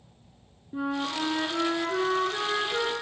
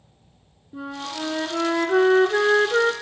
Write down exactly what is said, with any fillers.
(no speech)